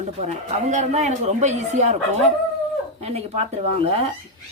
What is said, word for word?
கொண்டு போகிறேன். அவங்க இருந்தால் எனக்கு ரொம்ப ஈஸியாக இருக்கும். இன்னைக்கு பார்த்துருவாங்க.